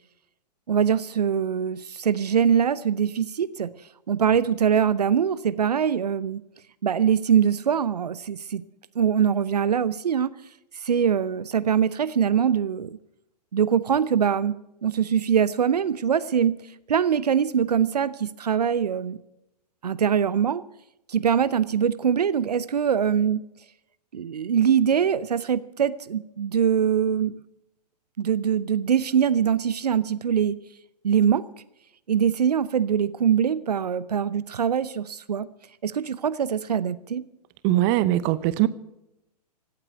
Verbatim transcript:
On va dire ce cette gêne-là, ce déficit. On parlait tout à l'heure d'amour, c'est pareil, hem, bah, l'estime de soi, en c'est c'est on on en revient là aussi, hein. C'est, heu, ça permettrait finalement de de comprendre que, bah, on se suffit à soi-même, tu vois? C'est plein de mécanismes comme ça qui se travaillent, hem, intérieurement, qui permettent un petit peu de combler. Donc est-ce que, hem, l'idée, ça serait peut-être de de de de définir, d'identifier un petit peu les les manques et d'essayer en fait de les combler par, heu, par du travail sur soi. Est-ce que tu crois que ça, ça serait adapté? Ouais, mais complètement.